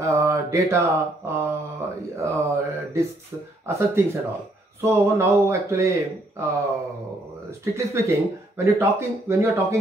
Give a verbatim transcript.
data uh, uh, disks, uh, such things and all. So now actually, uh, strictly speaking, when you're talking, when you're talking